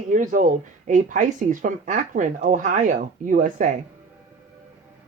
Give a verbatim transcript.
years old, a Pisces from Akron, Ohio, U S A.